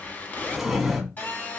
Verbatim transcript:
(no speech)